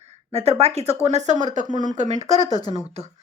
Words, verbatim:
नाहीतर बाकीचं कोणच समर्थक म्हणून कमेंट करतच नव्हतं.